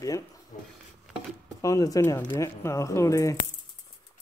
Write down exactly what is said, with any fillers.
边，放在这两边，然后呢。